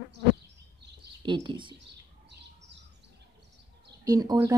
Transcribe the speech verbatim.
et cetera. Inorganic